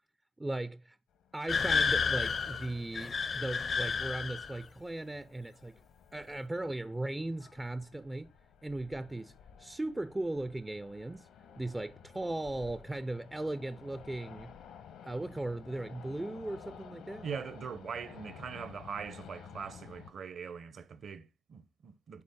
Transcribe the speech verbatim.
Like, I find that, like, the the like, we're on this, like, planet, and it's, like, uh, apparently it rains constantly, and we've got these super cool-looking aliens, these, like, tall, kind of elegant-looking, uh, what color? They're, like, blue or something like that? Yeah, they're, they're white, and they kind of have the eyes of like classic like gray aliens, like the big, the